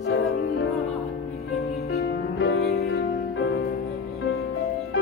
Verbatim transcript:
(no speech)